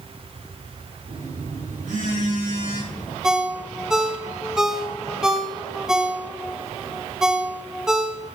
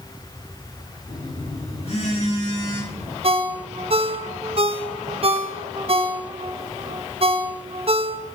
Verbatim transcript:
(no speech)